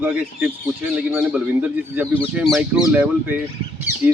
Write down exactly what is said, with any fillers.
के टिप्स पूछे, लेकिन मैंने बलविंदर जी से जब भी पूछे माइक्रो लेवल पे